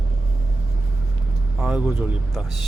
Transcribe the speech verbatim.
아이고 졸립다.